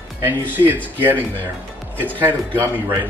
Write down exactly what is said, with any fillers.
And you see it's getting there. It's kind of gummy right